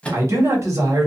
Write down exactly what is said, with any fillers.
I do not desire